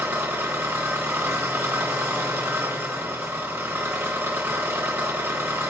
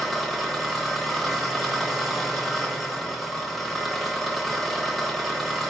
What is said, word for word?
(no speech)